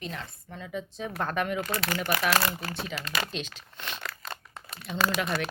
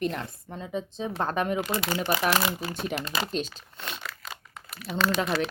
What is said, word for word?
Peanuts, মানে এটা হচ্ছে বাদামের ওপর ধনে পাতা নুন টুন ছিটানো, সেটা টেস্ট। এখন নুনটা খাবে,